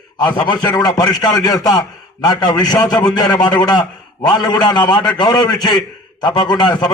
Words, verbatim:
ఆ సమస్యను కూడా పరిష్కారం చేస్తా, నాకు ఆ విశ్వాసం ఉంది అనే మాట కూడా వాళ్ళు కూడా నా మాట గౌరవించి తప్పకుండా